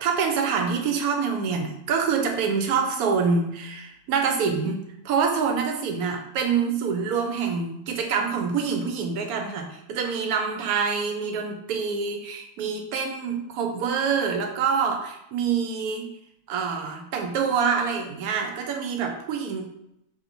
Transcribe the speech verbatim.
ถ้าเป็นสถานที่ที่ชอบในโรงเรียนก็คือจะเป็นชอบโซนนาฏศิลป์เพราะว่าโซนนาฏศิลป์น่ะเป็นศูนย์รวมแห่งกิจกรรมของผู้หญิงผู้หญิงด้วยกันค่ะก็จะมีรำไทยมีดนตรีมีเต้นโคเวอร์แล้วก็มีเอ่อแต่งตัวอะไรอย่างเงี้ยก็จะมีแบบผู้หญิง